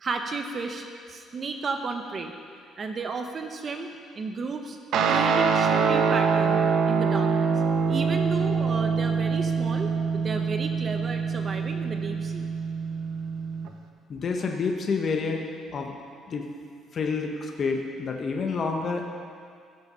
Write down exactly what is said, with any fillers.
Hatchy fish sneak up on prey, and they often swim in groups, creating shimmery pattern in the darkness. Even though uh, they are very small, but they are very clever at surviving in the deep sea. There's a deep sea variant of the frilled squid that even longer